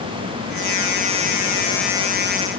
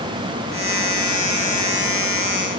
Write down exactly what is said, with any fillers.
(no speech)